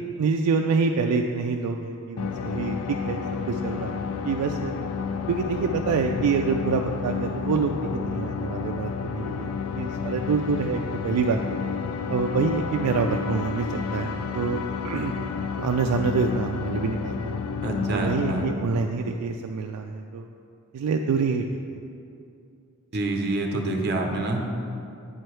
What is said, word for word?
निजी जीवन में ही पहले इतने ही लोग हैं कि बस यही ठीक है, सब कुछ चल रहा है कि बस क्योंकि देखिए पता है कि अगर बुरा बर्ताव करें वो लोग भी नहीं आने वाले बाद में कि सारे दूर-दूर है एक तो पहली बात। तो वही है कि मेरा वर्क फ्रॉम होम ही चलता है, तो आमने-सामने तो इतना मिल भी नहीं पाता। अच्छा, अब वही है कि ऑनलाइन ही देखिए सब मिलना है, तो इसलिए दूरी ही ठीक है। जी, जी, ये तो देखिए आपने ना